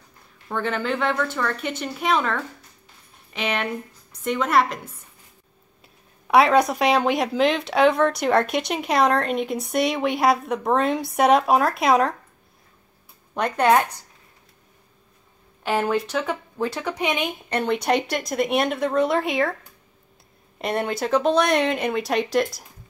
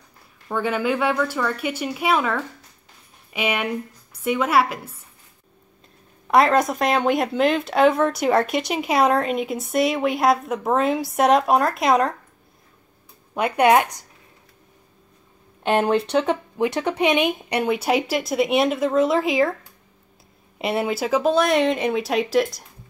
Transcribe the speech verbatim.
We're going to move over to our kitchen counter and see what happens. Alright, Russell fam, we have moved over to our kitchen counter, and you can see we have the broom set up on our counter like that. And we've took a we took a penny and we taped it to the end of the ruler here. And then we took a balloon and we taped it